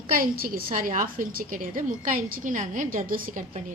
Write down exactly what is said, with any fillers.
முக்கால் இன்ச்சுக்கு sorry half inch கிடையாது முக்கால் இன்ச்சுக்கு நான் ஜர்தோசி கட் பண்ணியிருக்கேன்.